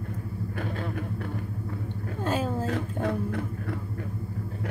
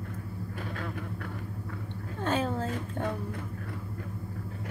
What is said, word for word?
I like um